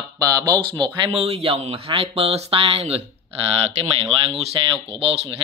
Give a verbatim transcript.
uh, Bose một hai mươi dòng Hyperstar mọi người. À, cái màn loa ngôi sao của Bose